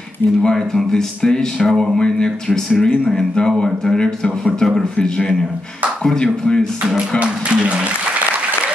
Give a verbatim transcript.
invite on this stage our main actress Irina and our director of photography Zhenya. Could you please uh, come here?